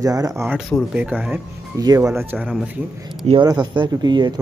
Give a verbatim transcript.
हज़ार आठ सौ रुपये का है ये वाला चारा मशीन। ये वाला सस्ता है क्योंकि ये